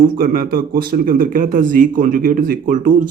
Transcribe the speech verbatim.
move करना, तो question के अंदर क्या था, z conjugate is equal to